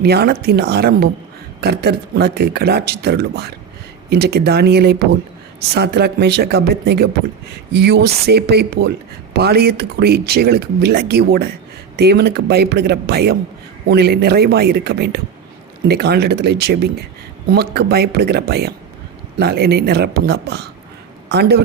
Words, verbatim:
ஞானத்தின் ஆரம்பம் கர்த்தர் உனக்கு கடாட்சி தருளுவார். இன்றைக்கு தானியேலை போல், சாத்ராக் மேஷாக் அபேத்நேகோ போல், யோசேப்பை போல் பாளையத்துக்குரிய இச்சைகளுக்கு விலகி ஓட தேவனுக்கு பயப்படுகிற பயம் உன்னிலே நிறைவாக இருக்க வேண்டும். இன்றைக்கு ஆண்டவரிடத்தில் ஜெபிங்க. உமக்கு பயப்படுகிற பயம் நான் என்னை நிரப்புங்கப்பா. ஆண்டவர்